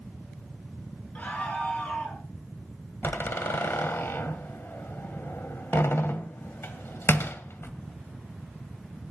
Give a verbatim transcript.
(no speech)